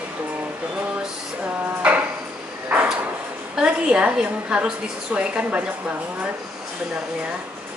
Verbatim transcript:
Itu terus uh, apalagi ya yang harus disesuaikan banyak banget sebenarnya.